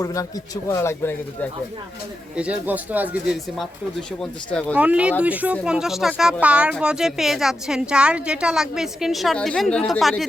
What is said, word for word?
করবেন আর কিচ্ছু করা লাগবে না কিন্তু দেখেন এটার গজটা আজকে দিয়ে দিছি মাত্র দুইশো পঞ্চাশ টাকা গজ অনলি দুইশো পঞ্চাশ টাকা পার গজে পেয়ে যাচ্ছেন যার যেটা লাগবে স্ক্রিনশট দিবেন দ্রুত পাঠিয়ে